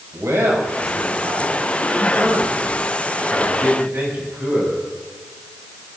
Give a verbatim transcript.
Well, I didn't think you could.